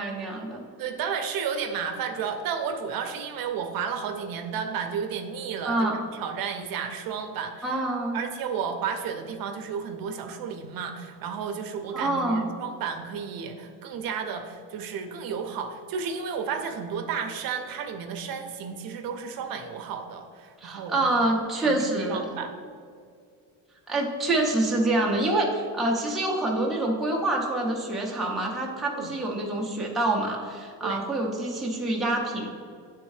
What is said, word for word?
那样的。对，单板是有点麻烦，主要，但我主要是因为我滑了好几年单板，就有点腻了，就想啊挑战一下双板。啊而且我滑雪的地方就是有很多小树林嘛，然后就是我感觉啊双板可以更加的，就是更友好，就是因为我发现很多大山，它里面的山形其实都是双板友好的，然后我就啊，确选择了双实。板。哎，确实是这样的，因为呃，其实有很多那种规划出来的雪场嘛，它它不是有那种雪道嘛，啊、对。会有机器去压平，